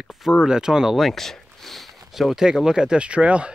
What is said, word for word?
fur that's on the lynx. So take a look at this trail.